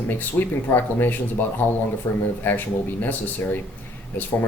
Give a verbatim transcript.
make sweeping proclamations about how long affirmative action will be necessary. As former